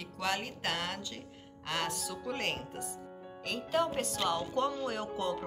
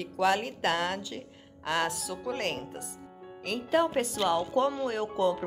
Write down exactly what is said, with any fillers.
de qualidade às suculentas. Então, pessoal, como eu compro